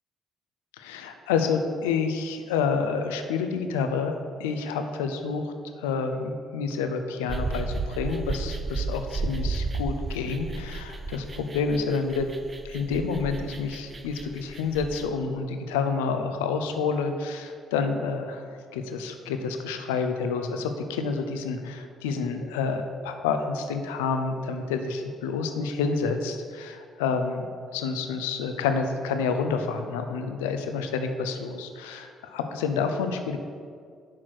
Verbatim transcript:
Also, ich, äh, spiele die Gitarre. Ich habe versucht, ähm, mir selber Piano beizubringen, was was auch ziemlich gut ging. Das Problem ist ja dann wieder in dem Moment, ich mich jetzt wirklich hinsetze und und die Gitarre mal raushole, dann, äh, geht das geht das Geschrei wieder los, als ob die Kinder so diesen diesen, äh, Papa-Instinkt haben, damit der sich bloß nicht hinsetzt, ähm, sonst sonst, äh, kann er s kann er ja runterfahren, ne? Und da ist immer ständig was los. Abgesehen davon spiele